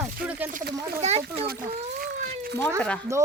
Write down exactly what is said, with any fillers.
చూడక ఎంత పెద్ద మోటార్ మోటారా